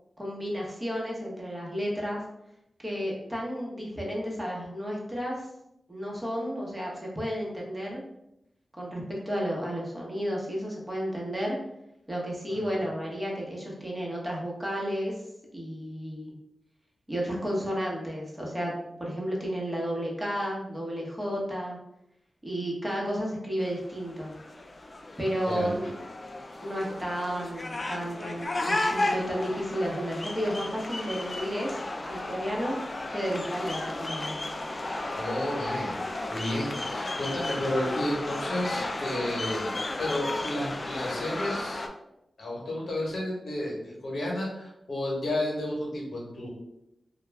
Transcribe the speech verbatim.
combinaciones entre las letras que tan diferentes a las nuestras no son, o sea, se pueden entender con respecto a, lo- a los sonidos y eso se puede entender. Lo que sí, bueno, varía que ellos tienen otras vocales y, y otras consonantes. O sea, por ejemplo, tienen la doble K, doble J y cada cosa se escribe distinto. Pero n- no es tan, tan, tan distinto y tan difícil de entender. Yo te digo, es más fácil del inglés, el coreano, que del español. Oh, vale, muy bien. Cuéntame, pero y entonces, eh, pero la- las series, ¿a vos te gusta ver series de, de coreanas o ya es de otro tipo en tu?